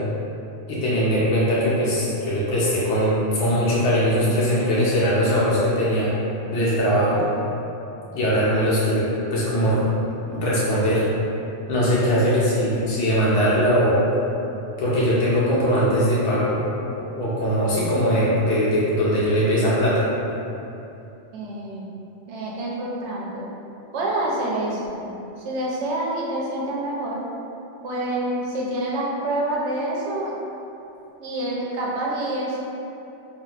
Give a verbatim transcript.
Y teniendo en cuenta que pues yo le presté con, con mucho cariño esos trece millones y eran los ahorros que tenía del trabajo y ahora no me los quiere pues como r- responder. No sé qué hacer, si, si demandarla o porque yo tengo comprobantes de pago o como así como de, de, de donde yo le envié esa plata. Eh, eh, es frustrante. Puedes hacer eso. Si deseas y te sientes mejor, pues si tienes las pruebas de eso y el capaz y eso.